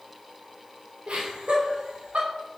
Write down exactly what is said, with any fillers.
(no speech)